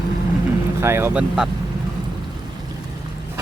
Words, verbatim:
ใครเขาเบิ้ลตัด